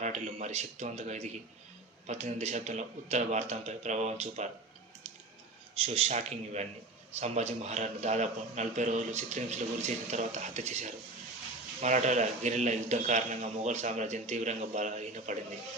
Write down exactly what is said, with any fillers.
మరాఠీలు మరి శక్తివంతంగా ఎదిగి పద్దెనిమిది దశాబ్దంలో ఉత్తర భారతంపై ప్రభావం చూపారు. సో షాకింగ్ ఇవన్నీ. సంభాజీ మహారాజ్ను దాదాపు నలభై రోజులు చిత్రహింసలు గురి చేసిన తర్వాత హత్య చేశారు. మరాఠాల గెరిల్లా యుద్ధం కారణంగా మొఘల్ సామ్రాజ్యం తీవ్రంగా బలహీనపడింది.